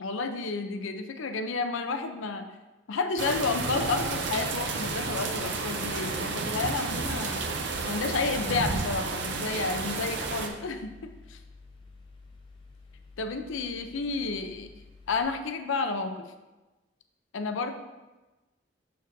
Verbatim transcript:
والله دي دي ج دي فكرة جميلة، أمّا الواحد ما ما حدش قال له أفكار أصلًا في حياته وهو في المذاكرة وقت الأفكار دي، العيال عندنا ما عندهاش أي إبداع بصراحة، مش زي مش زيِّك خالص. طب أنتِ في أنا هاحكي لِك بقى على موقف، أنا برض